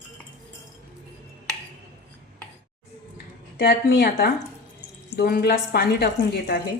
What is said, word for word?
त्यात मी आता दोन ग्लास पाणी टाकून घेत आहे।